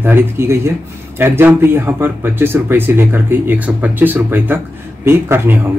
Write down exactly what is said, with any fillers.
निर्धारित की गई है। एग्जाम पे यहाँ पर पच्चीस रुपए से लेकर के एक सौ पच्चीस रुपए तक पे करने होंगे।